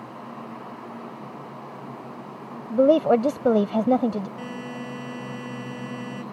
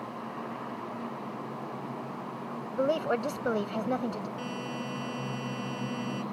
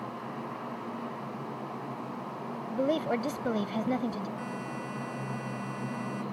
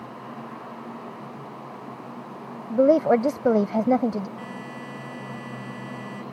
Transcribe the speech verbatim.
Belief or disbelief has nothing to do